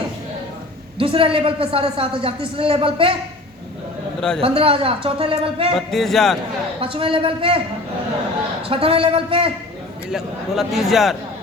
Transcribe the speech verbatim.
दूसरे लेवल पे साढ़े सात हजार, तीसरे लेवल पे पंद्रह हजार, चौथे लेवल पे बत्तीस हजार, पांचवें लेवल पे, छठवें लेवल पे सोलह तीस हजार।